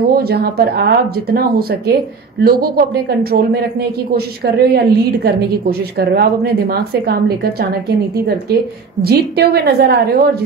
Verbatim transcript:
हो, जहां पर आप जितना हो सके लोगों को अपने कंट्रोल में रखने की कोशिश कर रहे हो या लीड करने की कोशिश कर रहे हो। आप अपने दिमाग से काम लेकर चाणक्य नीति करके जीतते हुए नजर आ रहे हो और